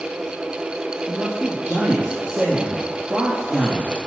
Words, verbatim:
Giants, setting, Fox Giants.